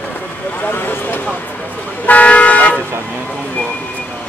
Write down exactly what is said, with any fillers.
Essa minha é tão boa.